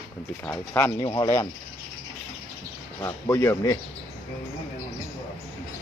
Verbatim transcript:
คนสิขายท่านนิวฮอลแลนด์ครับบ่เยิ่มนี่